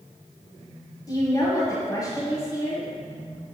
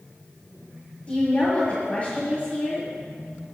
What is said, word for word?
Do you know what the question is here?